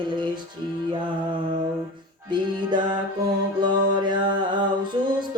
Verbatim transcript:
celestial, vida com glória ao justo.